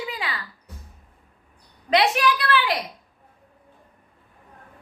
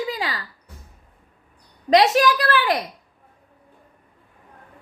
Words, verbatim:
দিবি না বেশি একেবারে